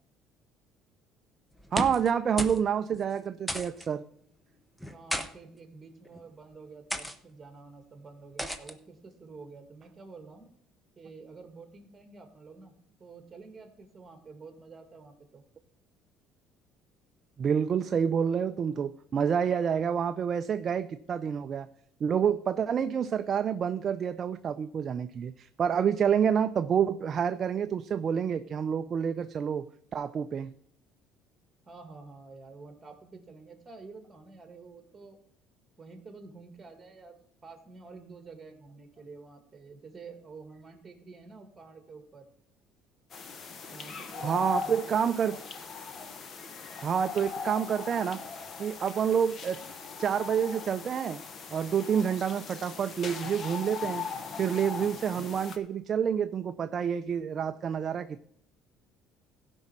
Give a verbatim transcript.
हाँ, जहाँ पे हम लोग नाव से जाया करते थे अक्सर। हाँ, फिर एक बीच में बंद हो गया था, फिर जाना वाना सब बंद हो गया था, वो फिर से शुरू हो गया। तो मैं क्या बोल रहा हूँ कि अगर बोटिंग करेंगे अपन लोग ना, तो चलेंगे यार फिर से वहाँ पे, बहुत मजा आता है वहाँ पे तो। बिल्कुल सही बोल रहे हो तुम, तो मजा ही आ जाएगा वहां पे। वैसे गए कितना दिन हो गया, लोगों पता नहीं क्यों सरकार ने बंद कर दिया था उस टॉपिक को जाने के लिए। पर अभी चलेंगे ना तो बोट हायर करेंगे, तो उससे बोलेंगे कि हम लोग को लेकर चलो टापू पे। हाँ हाँ हाँ यार, वो टापू पे चलेंगे। अच्छा ये बताओ ना यार, वो तो वहीं पे बस घूम के आ जाए यार? पास में और एक दो जगह है घूमने के लिए वहाँ पे, जैसे वो हनुमान टेकरी है ना, वो पहाड़ के ऊपर, वहाँ पे थोड़ा हाँ, घूम तो एक लेंगे। काम कर हाँ, तो एक काम करते हैं ना कि अपन लोग अ, चार बजे से चलते हैं, और दो तीन घंटा में फटाफट लेक व्यू घूम लेते हैं। फिर लेक व्यू से हनुमान टेकरी चल लेंगे, तुमको पता ही है कि रात का नज़ारा कितना